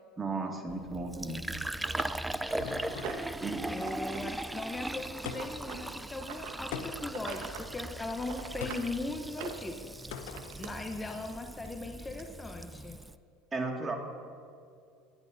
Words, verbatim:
Nossa, muito bom também. Eu não me aprofundei em alguns episódios, porque ela não fez muito meu tipo. Mas ela é uma série bem interessante. É natural.